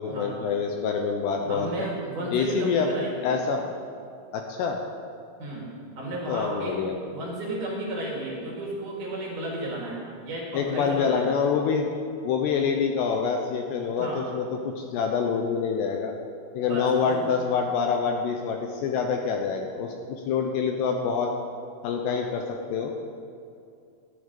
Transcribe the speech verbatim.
तो मैं मैं इस बारे में बात बहुत है। हमने वन से भी एसी कम भी की अब कराई। ऐसा अच्छा, हुँ, हमने वहाँ तो पे बढ़िया। वन से भी कम की कराई हुई है क्योंकि उसको केवल एक बल्ब ही जलाना है या एक एक पंखा ही बल्ब चलाना है। जलाना है, और वो भी वो भी एलईडी का होगा, सीएफएल होगा, तो हाँ, उसमें तो कुछ ज्यादा लोड भी नहीं जाएगा। ठीक है, नौ बस वाट दस वाट बारह वाट बीस वाट, इससे ज्यादा क्या जाएगा, उस उस लोड के लिए तो आप बहुत हल्का ही कर सकते हो।